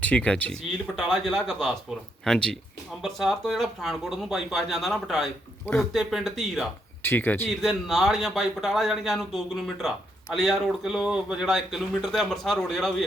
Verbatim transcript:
ਠੀਕ ਹੈ ਜੀ। ਤਹਿਸੀਲ ਬਟਾਲਾ, ਜ਼ਿਲ੍ਹਾ ਗੁਰਦਾਸਪੁਰ। ਹਾਂਜੀ। ਅੰਮ੍ਰਿਤਸਰ ਤੋਂ ਜਿਹੜਾ ਪਠਾਨਕੋਟ ਨੂੰ ਬਾਈਪਾਸ ਜਾਂਦਾ ਨਾ ਬਟਾਲੇ, ਉਹਦੇ ਉੱਤੇ ਪਿੰਡ ਧੀਰ ਆ। ਠੀਕ ਹੈ ਜੀ। ਧੀਰ ਦੇ ਨਾਲ ਹੀ ਆ ਬਾਈ ਬਟਾਲਾ, ਜਾਣੀ ਕਿ ਸਾਨੂੰ ਦੋ ਕਿਲੋਮੀਟਰ ਆ। ਅਲੀਆ ਰੋਡ ਕਿਲੋ ਜਿਹੜਾ ਇੱਕ ਕਿਲੋਮੀਟਰ ਤੇ ਅੰਮ੍ਰਿਤਸਰ ਰੋਡ ਜਿਹੜਾ ਉਹ ਵੀ